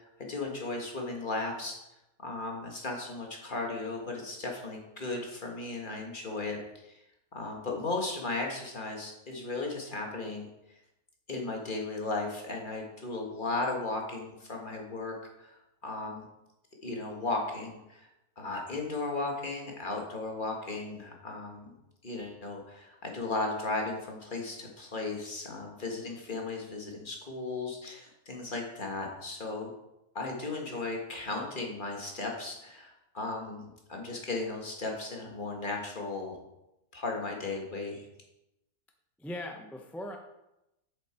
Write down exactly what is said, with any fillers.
I do enjoy swimming laps. Um, it's not so much cardio, but it's definitely good for me and I enjoy it. Um, but most of my exercise is really just happening in my daily life, and I do a lot of walking from my work. Um, you know, walking, uh, indoor walking, outdoor walking. Um, you know, I do a lot of driving from place to place, uh, visiting families, visiting schools, things like that. So I do enjoy counting my steps. Um, I'm just getting those steps in a more natural part of my day way. Yeah, before